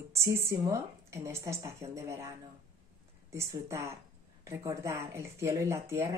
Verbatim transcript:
muchísimo en esta estación de verano. Disfrutar, recordar el cielo y la tierra